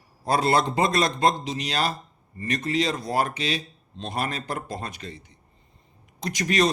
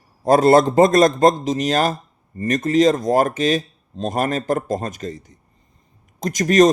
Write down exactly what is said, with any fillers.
और लगभग लगभग दुनिया न्यूक्लियर वॉर के मुहाने पर पहुंच गई थी। कुछ भी हो